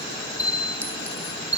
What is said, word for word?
(no speech)